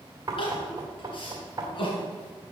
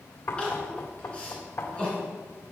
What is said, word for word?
(no speech)